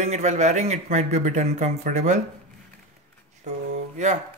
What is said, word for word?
Doing it while wearing it might be a bit uncomfortable. So yeah.